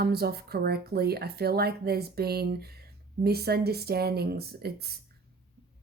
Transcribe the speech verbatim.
comes off correctly. I feel like there's been misunderstandings. It's